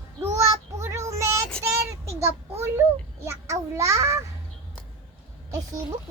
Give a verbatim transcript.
dua puluh meter, tiga puluh. Ya Allah. Eh sibuk